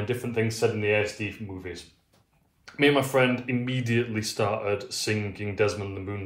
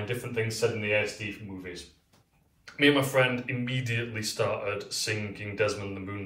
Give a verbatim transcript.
different things said in the A S D movies. Me and my friend immediately started singing Desmond the Moon